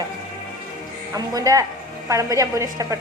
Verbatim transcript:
അമ്മുവിൻ്റെ പഴംപൊരി അമ്മുവിന് ഇഷ്ടപ്പെട്ടു.